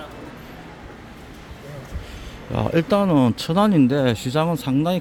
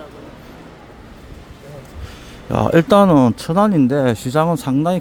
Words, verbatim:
야, 일단은 천안인데 시장은 상당히